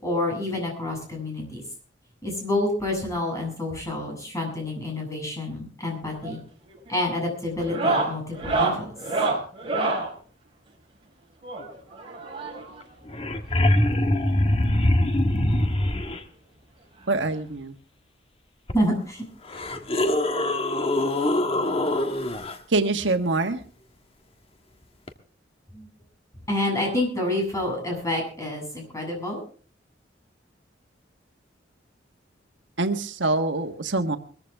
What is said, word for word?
or even across communities. It's both personal and social, strengthening innovation, empathy, and adaptability at multiple levels. Where are you now? Can you share more? And I think the ripple effect is incredible. And so, so more.